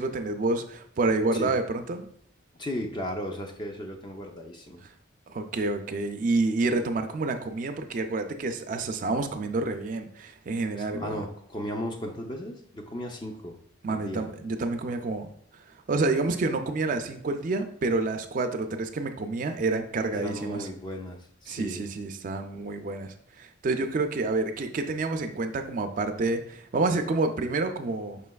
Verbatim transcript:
¿Lo tenés vos por ahí guardado de Sí, pronto? sí, claro, o sea, es que eso yo tengo guardadísimo. Ok, ok. Y, y retomar como la comida, porque acuérdate que es- hasta estábamos comiendo re bien en general, weón. Mano, ¿comíamos cuántas veces? Yo comía cinco al Mano, yo, día. tam- yo también comía como... O sea, digamos que yo no comía las cinco al día, pero las cuatro o tres que me comía eran Eran muy cargadísimas. buenas, Sí, sí, sí. sí, estaban muy buenas. Entonces yo creo que, a ver, ¿qué, qué teníamos en cuenta como aparte? Vamos a hacer como primero como